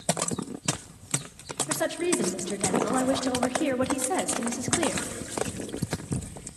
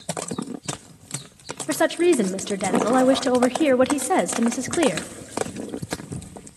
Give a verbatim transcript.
For such reason, Mister Denville, I wish to overhear what he says to Missus Clear.